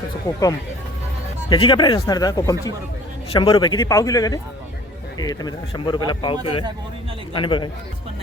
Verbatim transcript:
त्याचं कोकम याची काय प्राईस असणार आहे कोकमची? शंभर रुपये. किती पाव किलो आहे का ते? ओके तर मित्रांनो शंभर रुपयाला पाव किलो आहे. आणि बघा